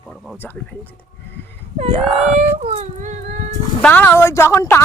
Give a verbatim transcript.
বড় বড় জাল ফেলছে দাঁড়াও, ওই যখন